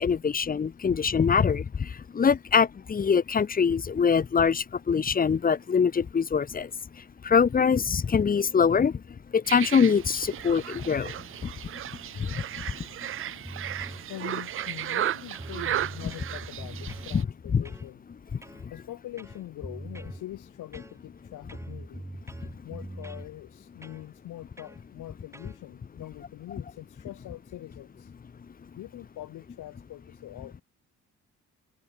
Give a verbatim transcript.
innovation condition matter. Look at the countries with large population but limited resources. Progress can be slower, potential needs support growth. Um, what we haven't talked about is transportation. As population grow, cities struggle to keep traffic moving. More cars means more po- more pollution, longer commutes, and stress out citizens. Do you think public transport is the